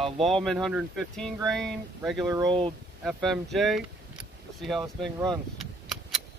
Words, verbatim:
Uh, Lawman one fifteen grain, regular old F M J. Let's see how this thing runs.